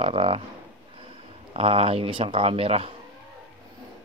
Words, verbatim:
para uh, yung isang camera